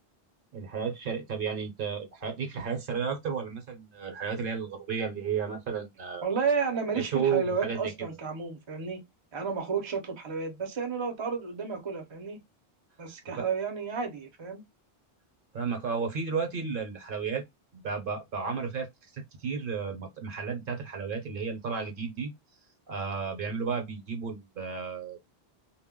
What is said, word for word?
الحيوانات الشرقية، طب يعني انت الح- ليك في الحيوانات الشرقية اكتر، ولا مثلا الحيوانات اللي هي الغربية اللي هي مثلا والله انا ماليش في نشوء الحلويات وحاجات زي كده؟ اصلا كعموم، فاهمني؟ يعني انا ما اخرجش اطلب حلويات، بس يعني لو اتعرض قدامي اكلها، فاهمني؟ بس كحلويات يعني عادي، فاهم؟ فاهمك. اه، هو في دلوقتي ال- الحلويات ب- ب- بقوا عملوا فيها افتكاسات كتير. آه، مط- المحلات بتاعت الحلويات اللي هي اللي طالعه جديد دي، آه بيعملوا بقى، بيجيبوا